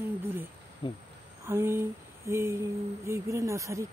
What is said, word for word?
দূরে আমি এই এই করে নার্সারি